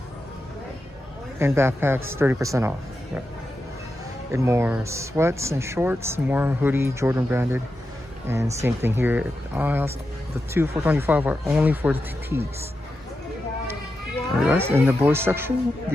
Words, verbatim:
And backpacks, thirty percent off. Yep. And more sweats and shorts, more hoodie, Jordan branded. And same thing here. Aisles. The two four twenty-five are only for the tees. Alright guys, in the boys section,